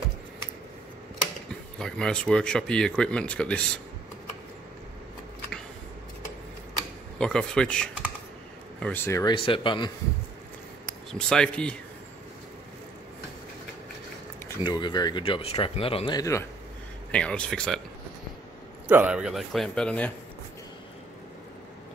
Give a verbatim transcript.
Like most workshop-y equipment, it's got this lock-off switch, obviously a reset button, some safety. Didn't do a very good job of strapping that on there, did I? Hang on, I'll just fix that. Righto, we got that clamped better now.